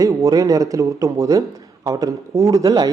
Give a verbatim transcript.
ஒரே நேரத்தில் உருட்டும் போது அவற்றின் கூடுதல்